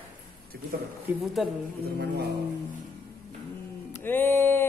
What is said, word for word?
Diputer. Diputer. Diputer manual. Hmm. Eh